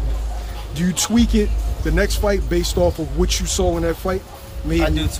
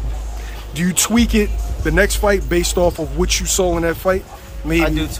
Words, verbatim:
Do you tweak it the next fight based off of what you saw in that fight? Maybe. I do